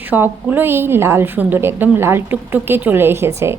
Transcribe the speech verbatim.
সবগুলো এই লাল সুন্দরী, একদম লাল টুকটুকে চলে এসেছে।